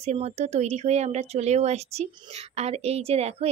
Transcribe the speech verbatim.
সে মতো তৈরি হয়ে আমরা চলেও আসছি। আর এই যে দেখো